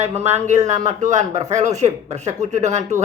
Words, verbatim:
memanggil nama Tuhan, berfellowship, bersekutu dengan Tuhan.